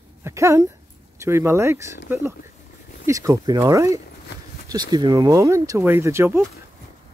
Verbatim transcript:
I can between my legs, but look, he's coping all right. Just give him a moment to weigh the job up.